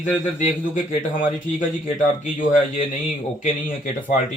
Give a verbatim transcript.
इधर इधर देख दो कि किट हमारी ठीक है जी, किट आपकी जो है ये नहीं ओके नहीं है, किट फॉल्टी